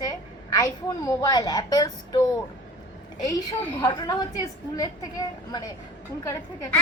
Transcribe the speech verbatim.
iPhone mobile, Apple store, এইসব ঘটনা হচ্ছে স্কুলের থেকে, মানে স্কুল কারের থেকে